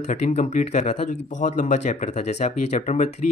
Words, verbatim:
Thirteen complete कर रहा था, जो कि बहुत लंबा चैप्टर था। जैसे आप ये चैप्टर नंबर थ्री